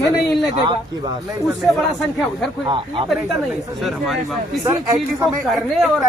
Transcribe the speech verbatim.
नहीं हिलने देगा, उससे बड़ा संख्या उधर कोई, ये तरीका नहीं है सर हमारी बात किसी चीज को करने और